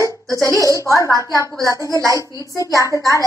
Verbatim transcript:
तो चलिए एक और वाक्य आपको बताते हैं लाइव फीड से कि आखिरकार